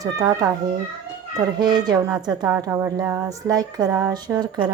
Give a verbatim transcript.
ताट आहे. तर हे जेवणाचं ताट आवडल्यास लाईक करा, शेअर करा.